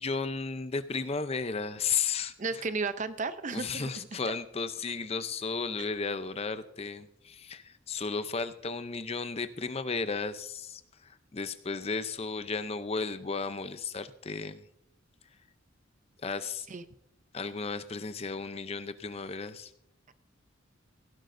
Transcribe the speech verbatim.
de primaveras. ¿No es que no iba a cantar? Unos cuantos siglos solo he de adorarte. Solo falta un millón de primaveras. Después de eso ya no vuelvo a molestarte. ¿Has Sí. alguna vez presenciado un millón de primaveras?